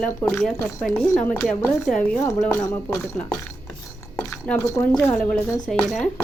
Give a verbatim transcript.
நல்லா பொடியாக கட் பண்ணி நமக்கு எவ்வளோ தேவையோ அவ்வளோ நம்ம போட்டுக்கலாம். நம்ம கொஞ்சம் அளவில் தான் செய்கிறேன்.